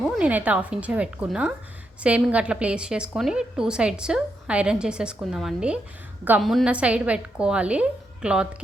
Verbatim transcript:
నేనైతే హాఫ్ ఇంచే పెట్టుకున్నా. సేమ్ ఇంకా అట్లా ప్లేస్ చేసుకొని టూ సైడ్స్ ఐరన్ చేసేసుకుందామండి. గమ్మున్న సైడ్ పెట్టుకోవాలి క్లాత్కి.